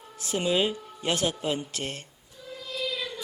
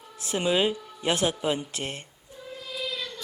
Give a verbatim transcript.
스물여섯 번째.